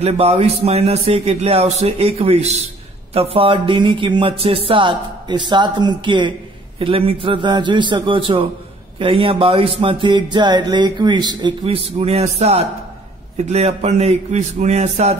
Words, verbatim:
એટલે બાવીસ માઇનસ એક એટલે આવશે એકવીસ। તફાવત ડી ની કિંમત છે સાત, એ સાત મૂકીએ એટલે મિત્રો તમે જોઈ શકો છો કે અહીંયા બાવીસ માંથી એક જાય એટલે એકવીસ, એકવીસ ગુણ્યા સાત એટલે આપણને એકવીસ ગુણ્યા સાત